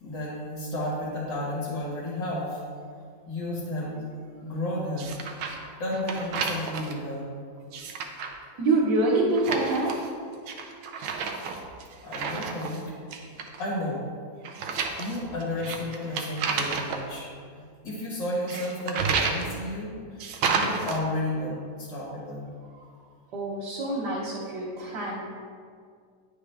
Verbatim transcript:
Then start with the talents you already have, use them, grow them, turn them into something bigger. You really think I can? I don't think, I know, you underestimate yourself very much. If you saw yourself like a different skill, you could already know, start with them. Oh, so nice of you. Thank